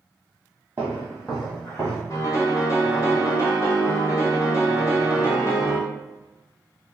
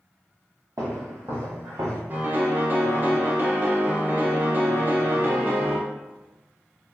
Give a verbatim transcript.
(no speech)